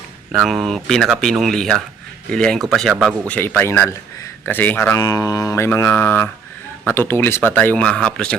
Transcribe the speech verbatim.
ng pinakapinong liha. Lilihain ko pa siya bago ko siya i-final. Kasi parang may mga matutulis pa tayong mahahaplos niya